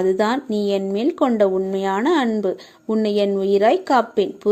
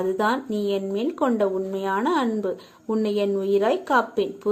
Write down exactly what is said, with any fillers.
அதுதான் நீ என் மேல் கொண்ட உண்மையான அன்பு. உன்னை என் உயிராய் காப்பேன்.